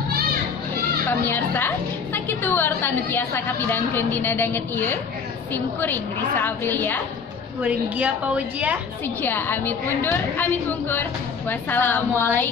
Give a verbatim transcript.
Pamirsa, sakitu warta nu tiasa kapidangkeun dina danget ieu. Sim kuring Risa Aprilia, kuring Gia Paujia, Suja amit mundur, amit mungkur. Wassalamualaikum.